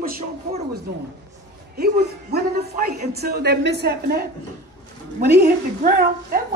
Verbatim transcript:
what Shawn Porter was doing. He was winning the fight until that mishap happened. When he hit the ground, that